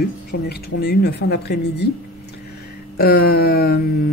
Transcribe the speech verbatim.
J'en ai retourné une fin d'après-midi. Euh,